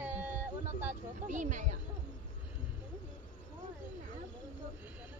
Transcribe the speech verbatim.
On a pas de choix. Oui, mais